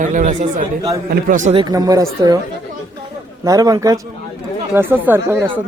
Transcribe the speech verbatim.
आणि प्रसाद एक नंबर असतो. ना रे पंकज, प्रसाद सारखा प्रसाद